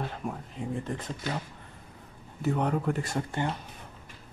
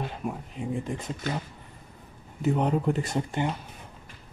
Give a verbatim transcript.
ये देख सकते हैं आप, दीवारों को देख सकते हैं।